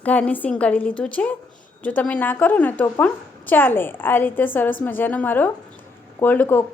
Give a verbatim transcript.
Garnishing કરી લીધું છે. જો તમે ના કરો ને તો પણ ચાલે. આ રીતે સરસ મજાનો મારો કોલ્ડ